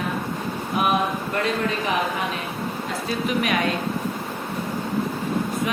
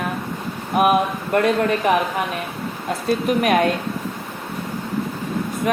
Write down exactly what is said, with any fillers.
और बड़े बड़े कारखाने अस्तित्व में आए।